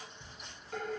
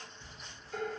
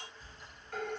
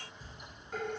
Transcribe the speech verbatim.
(no speech)